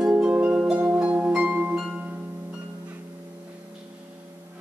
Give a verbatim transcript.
(no speech)